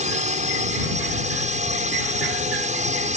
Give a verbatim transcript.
(no speech)